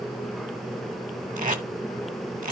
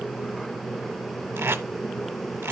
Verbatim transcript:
(no speech)